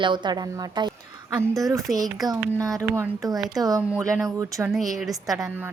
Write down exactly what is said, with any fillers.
అవుతాడనమాట. అందరూ ఫేక్గా ఉన్నారు అంటూ అయితే మూలన కూర్చొని ఏడుస్తాడనమాట.